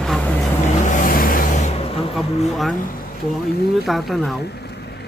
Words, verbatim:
Tapos ang kabuuan, kung ang inyong natatanaw,